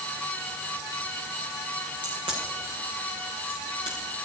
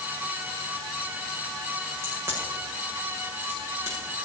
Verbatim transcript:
(no speech)